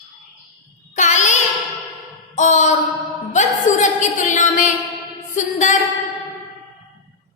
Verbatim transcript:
काले और बदसूरत की तुलना में सुंदर,